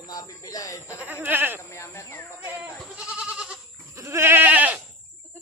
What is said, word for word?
Mabibila eh. Talagang kami amet. Ang papel.